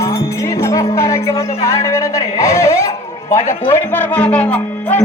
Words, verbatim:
ಈ ಸಭಾಸ್ಥಾನಕ್ಕೆ ಒಂದು ಕಾರಣವೇನೆಂದರೆ ಭಜ ಕೋಟಿ ಪರಮಾತ್ಮ